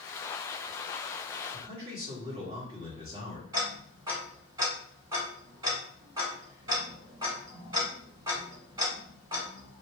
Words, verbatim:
A country so little opulent as ours.